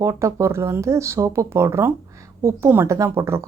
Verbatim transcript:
போட்ட பொருள் வந்து சோப்பு போடுறோம், உப்பு மட்டும் தான் போட்டிருக்கோம்.